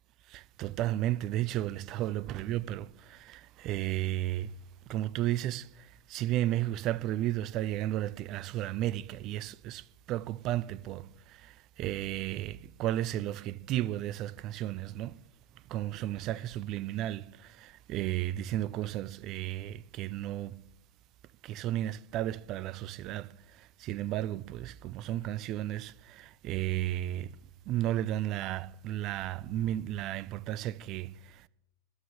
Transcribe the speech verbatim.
Totalmente, de hecho el Estado lo prohibió, pero eh, como tú dices, si bien en México está prohibido, está llegando a, Lati- a Sudamérica y es, es preocupante por eh, cuál es el objetivo de esas canciones, ¿no? Con su mensaje subliminal, eh, diciendo cosas eh, que no, que son inaceptables para la sociedad. Sin embargo, pues como son canciones, eh, no le dan la, la, la importancia que